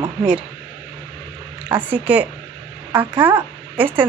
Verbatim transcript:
Mire, así que acá este